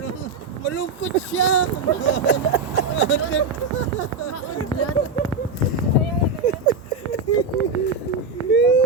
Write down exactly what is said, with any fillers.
Malungkot siya. Maudlot.